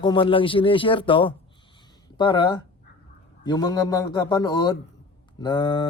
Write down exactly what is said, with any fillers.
ko man lang sinishare to para yung mga mga kapanood na